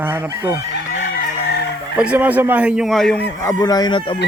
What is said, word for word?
Hanap ko. Pag samasamahin nyo nga yung abunayan at abunayan.